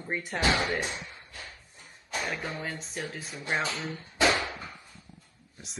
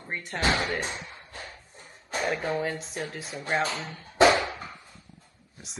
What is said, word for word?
Retiled it. Gotta go in, still do some grouting.